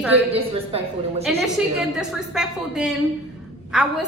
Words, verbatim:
get disrespectful, then what she and if she get disrespectful, then I would